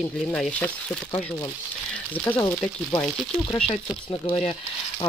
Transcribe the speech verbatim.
длина. Я сейчас все покажу вам. Заказала вот такие бантики. Украшать, собственно говоря,